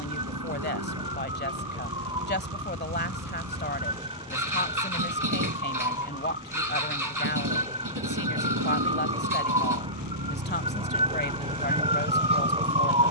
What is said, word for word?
you before this by Jessica, just before the last half started. Miss Thompson and Miss Kane came in and walked to the other end of the gallery. The seniors had finally left the study hall. Miss Thompson stood gravely regarding the rows of girls before her.